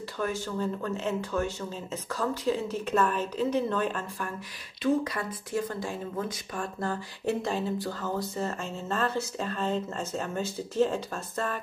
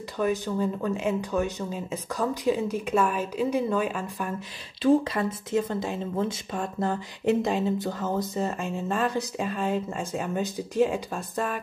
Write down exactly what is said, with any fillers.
Täuschungen und Enttäuschungen. Es kommt hier in die Klarheit, in den Neuanfang. Du kannst hier von deinem Wunschpartner in deinem Zuhause eine Nachricht erhalten, also er möchte dir etwas sagen.